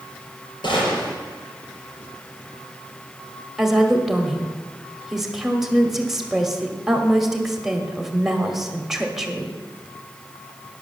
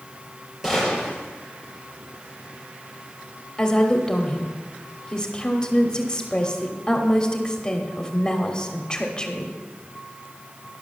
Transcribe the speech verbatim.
As I looked on him, his countenance expressed the utmost extent of malice and treachery.